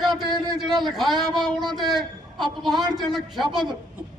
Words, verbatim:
ਤੇ ਇਹਨੇ ਜਿਹੜਾ ਲਿਖਾਇਆ ਵਾ ਉਹਨਾਂ ਤੇ ਅਪਮਾਨਜਨਕ ਸ਼ਬਦ